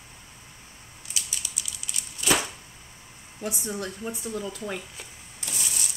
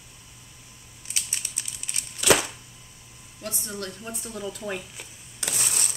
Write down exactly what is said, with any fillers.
What's the what's the little toy?